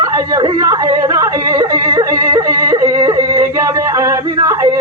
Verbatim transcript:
أجل يا